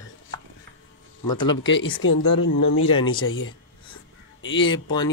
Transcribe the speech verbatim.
मतलब कि इसके अंदर नमी रहनी चाहिए। ये पानी